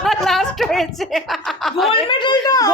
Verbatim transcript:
last হয়েছে gold মেডেলটা